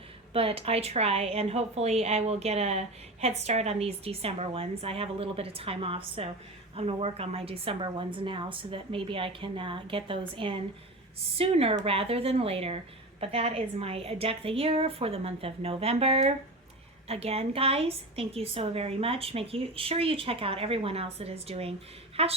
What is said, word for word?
but I try, and hopefully I will get a head start on these December ones. I have a little bit of time off, so I'm gonna work on my December ones now so that maybe I can uh, get those in sooner rather than later. But that is my deck of the year for the month of November. Again, guys, thank you so very much. Make you sure you check out everyone else that is doing hashtag